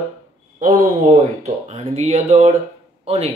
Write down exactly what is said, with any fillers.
અણુ હોય તો આણ્વીય દળ અને